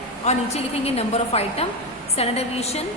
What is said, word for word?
और नीचे लिखेंगे number of item, standard deviation